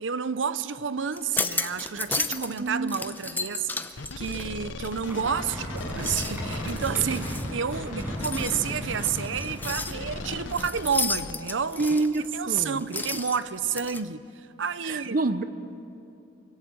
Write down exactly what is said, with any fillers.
Eu não gosto de romance, né? Acho que eu já tinha te comentado uma outra vez que, que eu não gosto de romance. Então, assim, eu comecei a ver a série pra ver tiro, porrada e bomba, entendeu? Queria ter Isso. tensão, queria ter morte, ver sangue. Aí. Não,